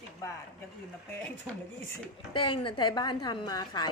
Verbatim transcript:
สิบบาทอย่างอื่นนะแป้งถุงละยี่สิบแป้งในไทยบ้านทำมาขาย